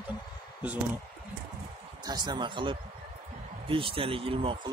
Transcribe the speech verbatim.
Biz uni tashlama qilib, beshtalik ilmoq qilib